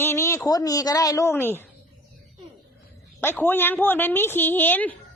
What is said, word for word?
นี่นี่คูดนี่ก็ได้ลูกนี่ไปคูยังพูดมันมีขี้หิน